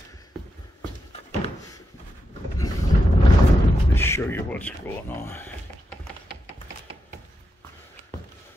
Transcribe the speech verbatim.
Let me show you what's going on.